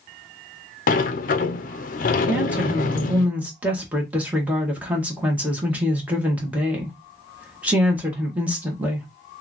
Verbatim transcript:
He adds her to the woman's desperate disregard of consequences when she is driven to bay. She answered him instantly.